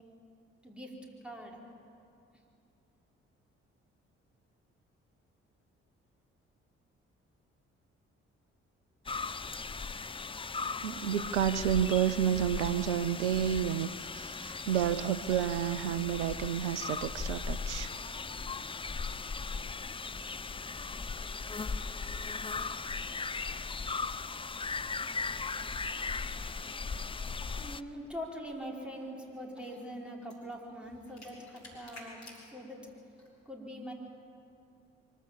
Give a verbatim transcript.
to gift card. Gift cards reimbursement sometimes aren't they? Even if they are thoughtful and handmade item has that extra touch. Mm, totally, my friend's birthday is in a couple of months, so that uh, so that could be my